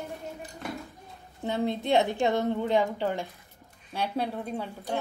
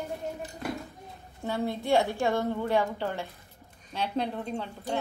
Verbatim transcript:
ನಮ್ಮ ಮಿತಿ ಅದಕ್ಕೆ ಅದೊಂದು ರೂಢಿ ಆಗ್ಬಿಟ್ಟವಳೆ ಮ್ಯಾಟ್ ಮೇಲೆ ರೂಢಿ ಮಾಡಿಬಿಟ್ರೆ